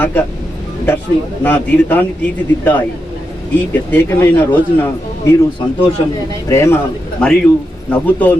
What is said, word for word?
మార్గదర్శి నా జీవితాన్ని తీర్చిదిద్దాయి. ఈ ప్రత్యేకమైన రోజున మీరు సంతోషం, ప్రేమ మరియు నవ్వుతో